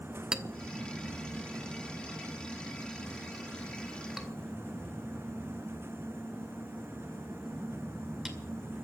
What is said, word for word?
(no speech)